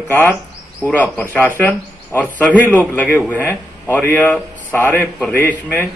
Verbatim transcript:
सरकार, पूरा प्रशासन और सभी लोग लगे हुए हैं और यह सारे प्रदेश में